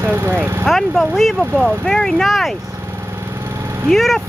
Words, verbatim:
So great. Unbelievable. Very nice. Beautiful.